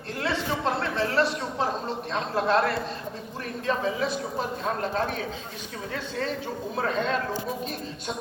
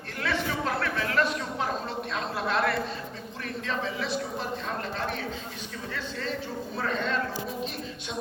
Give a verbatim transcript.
Illness के ऊपर नहीं, वेलनेस के ऊपर हम लोग ध्यान लगा रहे हैं। अभी पूरी इंडिया वेलनेस के ऊपर ध्यान लगा रही है। इसकी वजह से जो उम्र है लोगों की